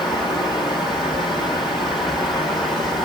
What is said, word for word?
(no speech)